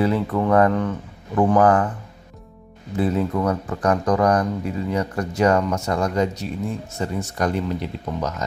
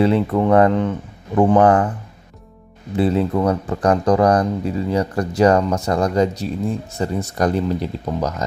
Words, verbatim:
di lingkungan rumah, di lingkungan perkantoran, di dunia kerja, masalah gaji ini sering sekali menjadi pembahasan.